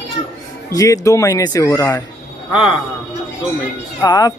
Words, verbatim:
ये दो महीने से हो रहा है। हाँ हाँ दो महीने से। आप